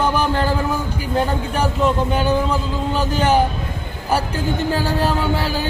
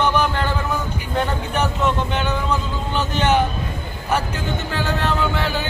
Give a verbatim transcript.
বাবা ম্যাডামের মতো ম্যাডাম কি আসলো ম্যাডামের মতো তো দিয়া আজকে যদি ম্যাডামে আমার ম্যাডাম